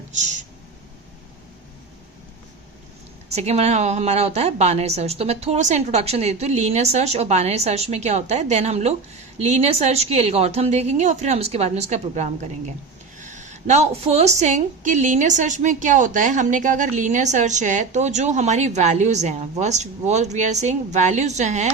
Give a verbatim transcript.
Second one हमारा होता है बाइनरी सर्च। तो मैं थोड़ा सा इंट्रोडक्शन दे देती हूँ लीनियर सर्च और बाइनरी सर्च में क्या होता है। देन हम लोग लीनियर सर्च की एल्गोरिथम देखेंगे और फिर हम उसके बाद में उसका प्रोग्राम करेंगे। नाउ फर्स्ट थिंग कि लीनियर सर्च में क्या होता है, हमने कहा अगर लीनियर सर्च है तो जो हमारी वैल्यूज हैं, first what we are saying values जो हैं